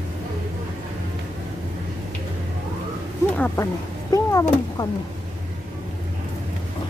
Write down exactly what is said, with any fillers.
Ini apa nih? Pink apa nih? Bukan nih.